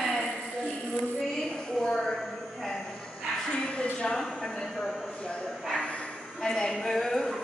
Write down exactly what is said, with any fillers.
keep moving, or you can shoot the jump and then throw it the other back. And then move.